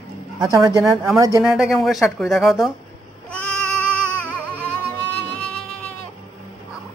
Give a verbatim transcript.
আচ্ছা আমরা জেনারেটর আমরা জেনারেটর কেমন করে স্টার্ট করি দেখাও তো।